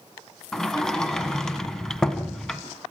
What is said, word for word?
(no speech)